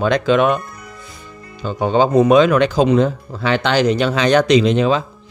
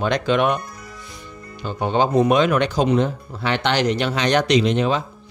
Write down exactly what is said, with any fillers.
mở deck cỡ đó. Rồi còn các bác mua mới nó deck không nữa, hai tay thì nhân hai giá tiền lên nha các bác.